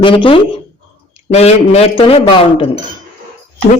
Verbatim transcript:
దీనికి నే నేతితోనే బాగుంటుంది. ఇది